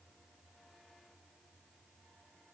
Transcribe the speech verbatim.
(no speech)